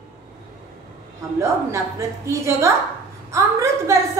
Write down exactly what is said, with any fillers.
हम लोग नफरत की जगह अमृत बरसा